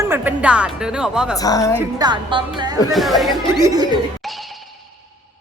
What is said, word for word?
มันเหมือนเป็นด่านเดินนึกออกว่าแบบถึงด่านปั๊มแล้วเป็นอะไรกัน